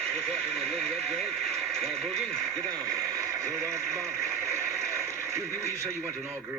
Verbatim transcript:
Look up in the room, that girl. Now, Boogie, get down. Go out the bar. You, you, you say you went to an all-girl